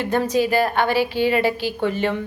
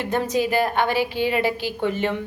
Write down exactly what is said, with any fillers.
യുദ്ധം ചെയ്ത് അവരെ കീഴടക്കി കൊല്ലും.